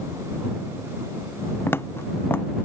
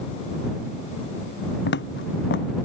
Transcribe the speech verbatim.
(no speech)